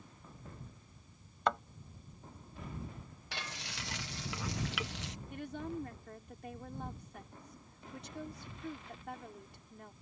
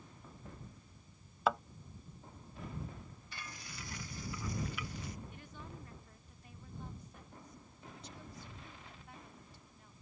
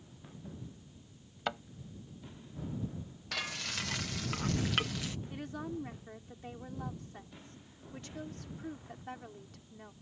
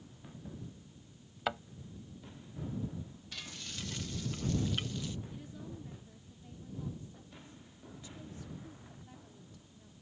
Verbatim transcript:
It is on record that they were love sex, which goes to prove that Beverly took note.